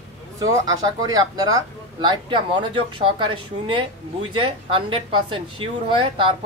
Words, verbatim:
so আশা করি আপনারা লাইভটা মনোযোগ সহকারে শুনে বুঝে হান্ড্রেড পার্সেন্ট শিওর হয়ে তারপর